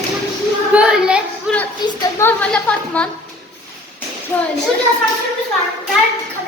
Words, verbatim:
Böyle burası işte normal apartman. Şöyle. Şurada asansörümüz var. Ben